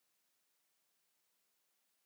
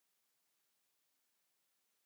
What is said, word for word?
(no speech)